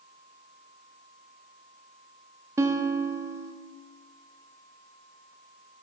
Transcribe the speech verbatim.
(no speech)